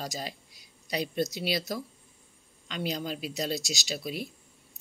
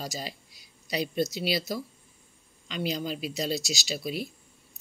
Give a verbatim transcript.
যায়, তাই প্রতিনিয়ত আমি আমার বিদ্যালয়ে চেষ্টা করি